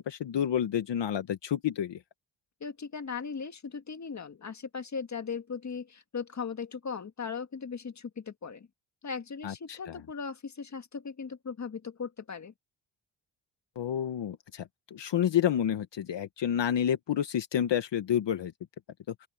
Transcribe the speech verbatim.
পাশে দুর্বলদের জন্য আলাদা ঝুঁকি তৈরি হয়। কেউ টিকা না নিলে শুধু তিনি নন, আশেপাশের যাদের প্রতিরোধ ক্ষমতা একটু কম তারাও কিন্তু বেশি ঝুঁকিতে পড়েন। তো একজনের আচ্ছা। সিদ্ধান্ত পুরো অফিসের স্বাস্থ্যকে কিন্তু প্রভাবিত করতে পারে। ও আচ্ছা। তো শুনে যেটা মনে হচ্ছে যে একজন না নিলে পুরো সিস্টেমটা আসলে দুর্বল হয়ে যেতে পারে। তো